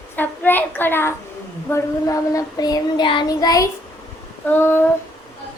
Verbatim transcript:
Subscribe करा, बडवून आम्हाला प्रेम द्या. आणि गाईस